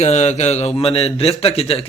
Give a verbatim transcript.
মানে ড্রেসটা